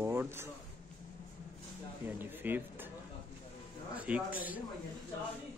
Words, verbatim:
fourth, yeah, the fifth, sixth,